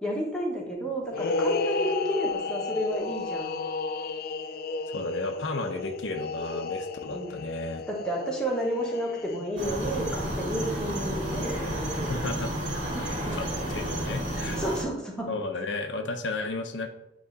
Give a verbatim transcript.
やりたいんだけど、だから簡単にできればさ、それはいいじゃん。そうだね。パーマでできるのがベストだったね。だって私は何もしなくてもいいのに、勝手に。勝手にね。そうそうそう。そうだね。私は何もしなく